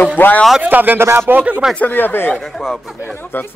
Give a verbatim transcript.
Vai, ó, você tá vendo da minha boca, como é que você não ia ver? Qual primeiro? Tanto